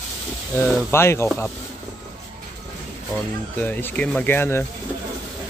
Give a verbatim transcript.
äh, Weihrauch ab. Und äh, ich gehe mal gerne